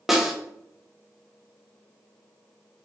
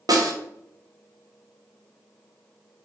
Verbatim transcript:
(no speech)